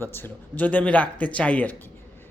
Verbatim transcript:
ছিল, যদি আমি রাখতে চাই আর কি।